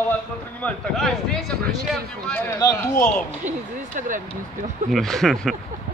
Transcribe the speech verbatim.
Вас воспринимали так. Да, здесь обращаем внимание на голову. В Инстаграме не успел.